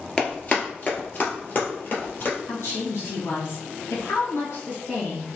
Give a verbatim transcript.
How changed he was, but how much the same.